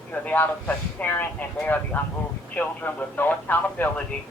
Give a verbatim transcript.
You know, they are out of such parent and they are the unruly children with no accountability.